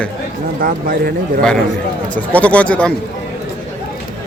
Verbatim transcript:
দাঁত বাইরে নেই, বাইরে নেই। আচ্ছা, কত কচ্ছে দাম?